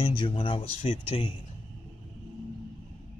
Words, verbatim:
Engine when I was fifteen.